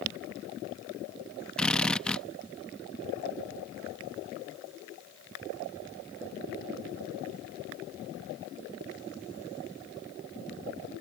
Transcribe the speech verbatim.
(no speech)